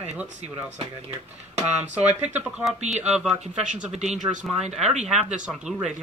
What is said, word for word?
And let's see what else I got here. Um, so I picked up a copy of uh, Confessions of a Dangerous Mind. I already have this on Blu-ray.